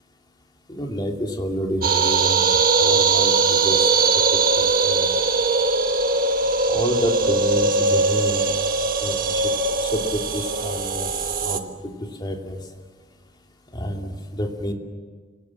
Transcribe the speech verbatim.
You know, life is already heavy and our mind forgets everything overnight. All that remains is a need to accept, accept the truth and move, not fit to sadness. And that means